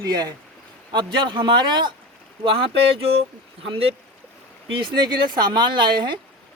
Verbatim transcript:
लिया है। अब जब हमारा वहाँ पे जो हमने पीसने के लिए सामान लाए हैं